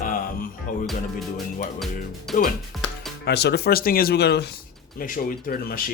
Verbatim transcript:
um, how we're gonna be doing what we're doing. All right, so the first thing is we're gonna make sure we turn the machine